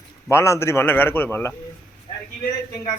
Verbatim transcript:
ਬੰਨ ਲਾ ਅੰਦਰ ਹੀ ਬੰਨ ਲੈ, ਵੈੜ ਕੋਲੇ ਬੰਨ ਲਾ। ਐਰਕੀ ਵੇਲੇ ਚੰਗਾ